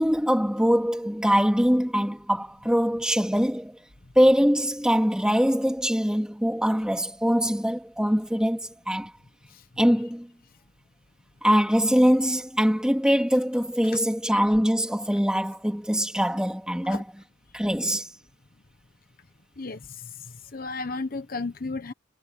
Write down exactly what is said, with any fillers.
A both guiding and approachable parents can raise the children who are responsible, confident, and em- and resilience, and prepare them to face the challenges of a life with the struggle and a grace. Yes. So I want to conclude